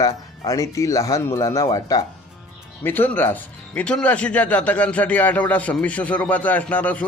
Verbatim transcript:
आणि ती लहान मुलांना वाटा. मिथुन रास मिथुन राशीच्या जातकांसाठी आठवडा संमिश्र स्वरूपाचा असणार असून